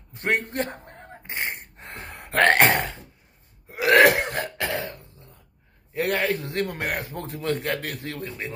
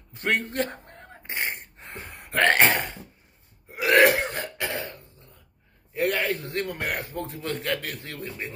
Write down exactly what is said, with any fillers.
Yeah, guys, see my man, I smoked too much goddamn cigarette, man.